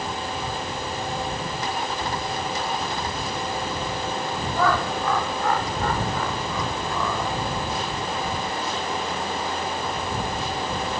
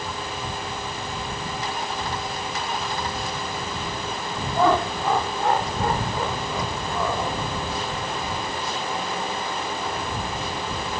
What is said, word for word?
(no speech)